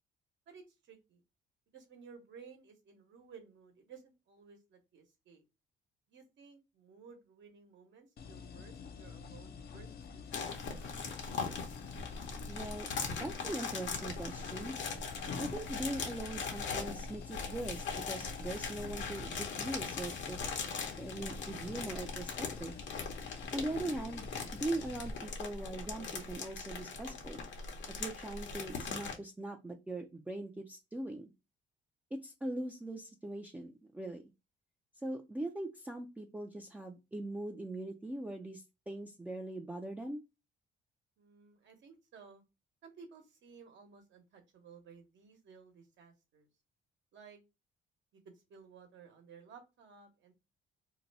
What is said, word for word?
But it's tricky because when your brain is in ruin mood, it doesn't always let you escape. Do you think mood ruining moments feel worse when you're alone versus with someone? Well, that's an interesting question. I think being alone sometimes makes it worse because there's no one to diffuse your pers- I mean, with humor or perspective. On the other hand, being around people while jumping can also be stressful. Like you're trying to not to snap, but your brain keeps doing. It's a lose-lose situation, really. So, do you think some people just have a mood immunity where these things barely bother them? Mm, I think so. Some people seem almost untouchable by these little disasters. Like you could spill water on their laptop and